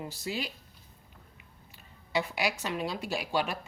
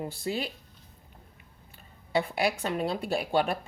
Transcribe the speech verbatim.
fungsi f(x) sama dengan tiga i kuadrat